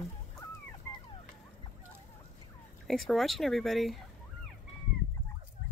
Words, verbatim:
Thanks for watching, everybody.